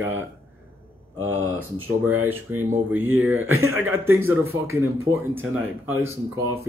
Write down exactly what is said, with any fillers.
Got uh, some strawberry ice cream over here. I got things that are fucking important tonight. Probably some coffee.